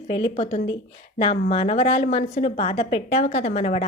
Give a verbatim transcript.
వెళ్ళిపోతుంది. నా మనవరాలు మనసును బాధ పెట్టావు కదా మనవడా.